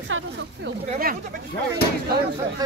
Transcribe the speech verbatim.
Gaat dus ook veel.